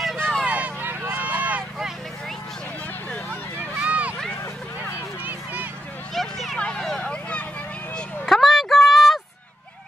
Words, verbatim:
Come on, girls!